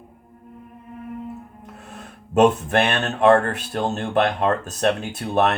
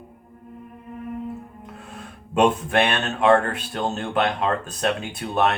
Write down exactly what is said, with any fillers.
Both Van and Arter still knew by heart the seventy-two lines